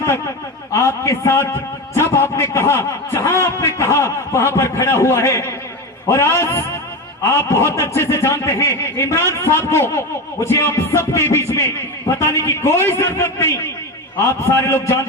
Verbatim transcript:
आपके साथ जब आपने कहा, जहां आपने कहा वहां पर खड़ा हुआ है। और आज आप बहुत अच्छे से जानते हैं इमरान साहब को, मुझे आप सबके बीच में बताने की कोई जरूरत नहीं, आप सारे लोग जानते